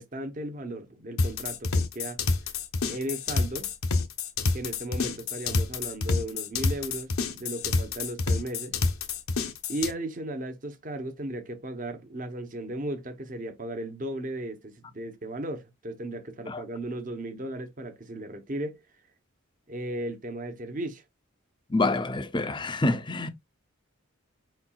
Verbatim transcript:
restante del valor del contrato que queda en el saldo, que en este momento estaríamos hablando de unos mil euros de lo que falta en los tres meses, y adicional a estos cargos tendría que pagar la sanción de multa, que sería pagar el doble de este, de este valor. Entonces tendría que estar pagando unos dos mil dólares para que se le retire eh, el tema del servicio. Vale, vale, espera.